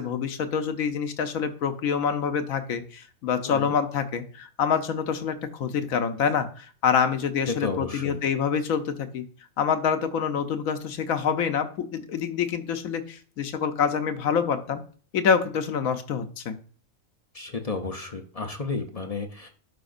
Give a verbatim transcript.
ভবিষ্যতেও যদি এই জিনিসটা আসলে প্রক্রিয়মানভাবে থাকে বা হুম। চলমান থাকে, আমার জন্য তো আসলে একটা ক্ষতির কারণ, তাই না? আর আমি যদি সে তো আসলে অবশ্যই। প্রতিনিয়ত এইভাবেই চলতে থাকি, আমার দ্বারা তো কোনো নতুন কাজ তো শেখা হবেই না। পু এ এদিক দিয়ে কিন্তু আসলে যে সকল কাজ আমি ভালো পারতাম, এটাও কিন্তু আসলে নষ্ট হচ্ছে। সে তো অবশ্যই। আসলেই মানে